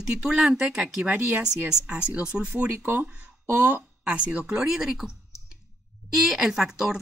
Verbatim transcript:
titulante, que aquí varía si es ácido sulfúrico o ácido clorhídrico. Y el factor